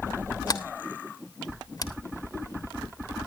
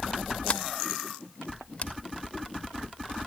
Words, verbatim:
(no speech)